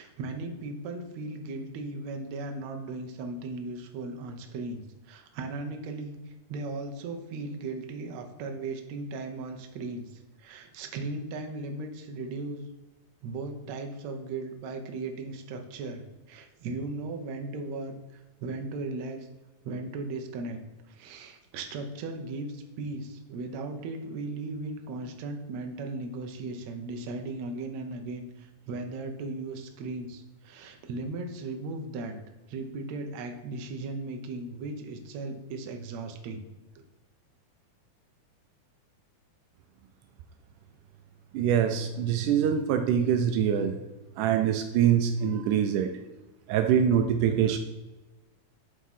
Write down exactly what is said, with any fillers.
Many people feel guilty when they are not doing something useful on screens. Ironically, they also feel guilty after wasting time on screens. Screen time limits reduce both types of guilt by creating structure. You know when to work, when to relax, when to disconnect. Structure gives peace. Without it, we live in constant mental negotiation, deciding again and again whether to use screens. Limits remove that repeated act decision making, which itself is exhausting. Yes, decision fatigue is real and screens increase it. Every notification